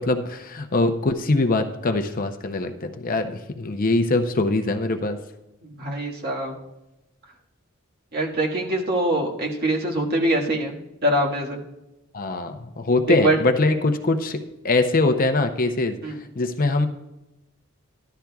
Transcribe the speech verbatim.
मतलब अ, कुछ सी भी बात का विश्वास करने लगते हैं। तो यार यही सब स्टोरीज है मेरे पास। भाई साहब, यार ट्रैकिंग के तो एक्सपीरियंसेस होते भी ऐसे ही है, डरावने से। हाँ होते एक बार। हैं, बट लाइक कुछ कुछ ऐसे होते हैं ना केसेस हम्म। जिसमें हम